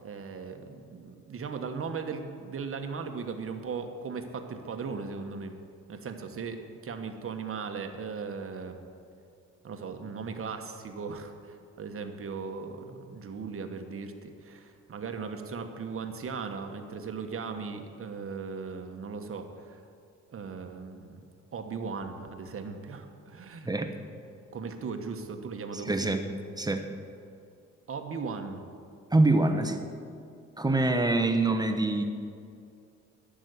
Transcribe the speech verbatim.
Eh, diciamo dal nome del, dell'animale puoi capire un po' come è fatto il padrone, secondo me. Nel senso, se chiami il tuo animale, eh, non lo so, un nome classico, ad esempio Giulia per dirti, magari una persona più anziana, mentre se lo chiami, eh, non lo so, eh, Obi-Wan ad esempio, Eh, come il tuo, giusto? Tu l'hai chiamato sì, così? sì, sì. Obi-Wan. Obi-Wan, sì. Come il nome di